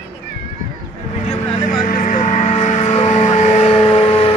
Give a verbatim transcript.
video बना ले बाद में इसको